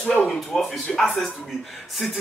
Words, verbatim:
swear into office, you access to be citizen.